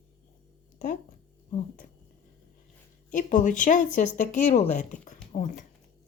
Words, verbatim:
Так, от. І виходить ось такий рулетик. От.